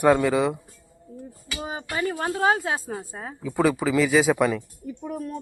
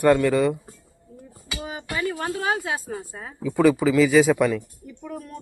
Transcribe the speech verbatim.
మీరు పని వంద రోజులు చేస్తున్నాం సార్. ఇప్పుడు ఇప్పుడు మీరు చేసే పని ఇప్పుడు